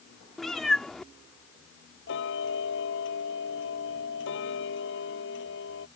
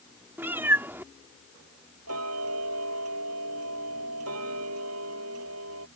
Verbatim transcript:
(no speech)